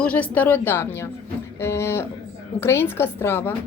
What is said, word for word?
Дуже стародавня українська страва,